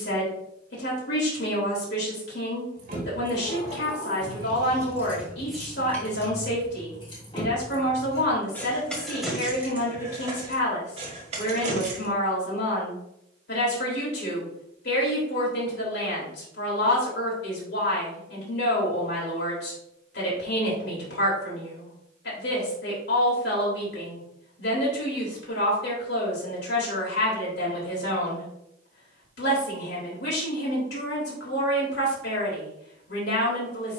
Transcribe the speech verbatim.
said, "It hath reached me, O auspicious king, that when the ship capsized with all on board, each sought his own safety. And as for Marzawan, the set of the sea carried him under the king's palace, wherein was Kamar al-Zaman. But as for you two, bear ye forth into the land, for Allah's earth is wide, and know, O my lords, that it paineth me to part from you." At this they all fell a-weeping. Then the two youths put off their clothes, and the treasurer habited them with his own. Blessing him and wishing him endurance of glory and prosperity, renown and felicity,